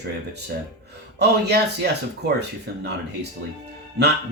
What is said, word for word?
Petrovich said. "Oh, yes, yes, of course," Yefim nodded hastily. "Not